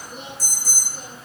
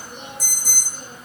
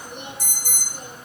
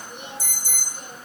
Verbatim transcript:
(no speech)